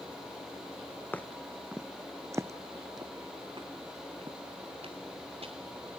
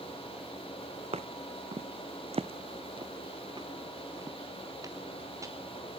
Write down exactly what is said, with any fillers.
(no speech)